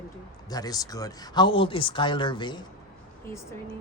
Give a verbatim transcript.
That is good. How old is Skylar V? He's turning